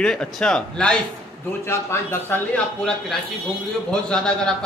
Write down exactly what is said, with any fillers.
अच्छा लाइफ दो चार पाँच दस साल नहीं, आप पूरा कराची घूम रही हो बहुत ज्यादा। अगर आप